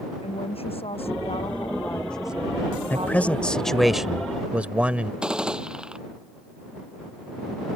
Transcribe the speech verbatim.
And when she saw Sugano on the line, she said, "My present situation was one in